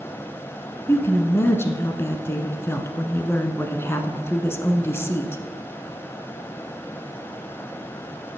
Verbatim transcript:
You can imagine how bad David felt when he learned what had happened through his own deceit.